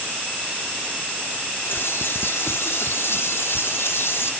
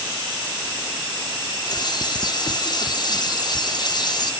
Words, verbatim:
(no speech)